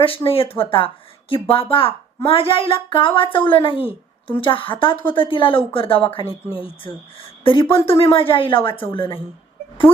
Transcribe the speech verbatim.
प्रश्न येत होता की बाबा माझ्या आईला का वाचवलं नाही? तुमच्या हातात होतं तिला लवकर दवाखान्यात न्यायचं, तरी पण तुम्ही माझ्या आईला वाचवलं नाही.